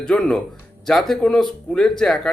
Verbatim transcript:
জন্য, যাতে কোনো স্কুলের যে